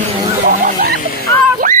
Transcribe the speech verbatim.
Oh,